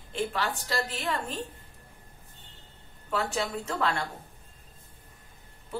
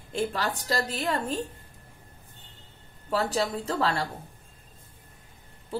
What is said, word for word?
এই পাঁচটা দিয়ে আমি পঞ্চামৃত বানাবো।